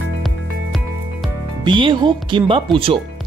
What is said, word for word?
বিয়ে হোক কিংবা পুজো,